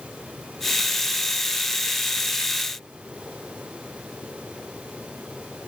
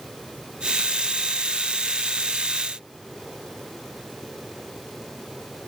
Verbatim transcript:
(no speech)